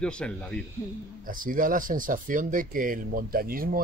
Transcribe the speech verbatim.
en la vida. Así da la sensación de que el montañismo